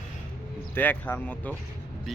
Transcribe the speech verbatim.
দেখার মতো